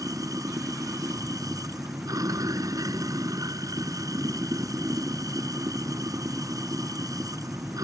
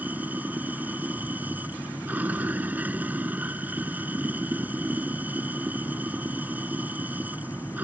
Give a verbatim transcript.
(no speech)